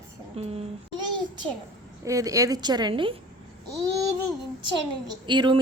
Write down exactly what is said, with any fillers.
ఏది ఏది ఇచ్చారండి? ఈ రూమ్